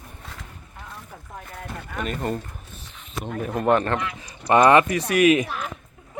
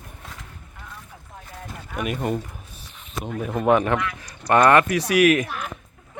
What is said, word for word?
อันนี้ของของของบ้านครับปลาพีซี